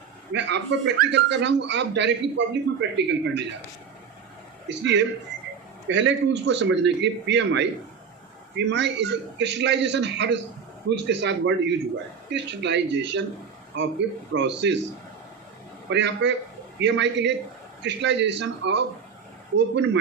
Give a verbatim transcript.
मैं आप पर प्रैक्टिकल कर रहा हूँ, आप डायरेक्टली पब्लिक में प्रैक्टिकल करने जा रहे हैं। इसलिए पहले टूल्स को समझने के लिए PMI PMI is crystallisation, her tools के साथ वर्ड यूज हुआ है, क्रिस्टलाइजेशन ऑफ ए प्रोसेस। और यहाँ पे पीएमआई के लिए क्रिस्टलाइजेशन ऑफ ओपन